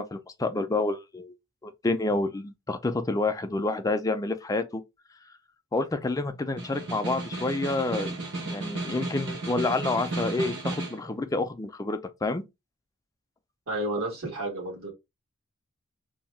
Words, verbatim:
في المستقبل بقى وال- والدنيا والتخطيطات الواحد والواحد عايز يعمل ايه في حياته. فقلت اكلمك كده نتشارك مع بعض شويه، يعني يمكن ولا لعل وعسى ايه تاخد من خبرتي او اخد من خبرتك، فاهم؟ ايوه، نفس الحاجه برضه.